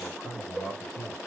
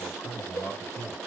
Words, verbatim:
Well, I'm going off the top.